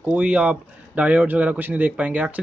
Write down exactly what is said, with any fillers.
कोई आप डायोड्स वगैरह कुछ नहीं देख पाएंगे। एक्चुअली